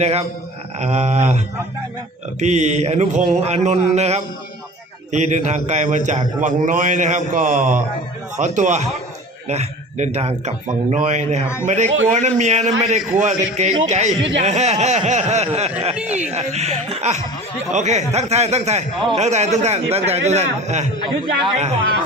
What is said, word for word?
นะครับพี่อนุพงษ์อานนท์นะครับที่เดินทางไกลมาจากวังน้อยนะครับก็ขอตัวนะเดินทางกลับวังน้อยนะครับไม่ได้กลัวนะเมียนะไม่ได้กลัวแต่เกรงใจโอเคทั้งไทยทั้งไทยทั้งไทยทุกท่านทั้งไทยทุกท่าน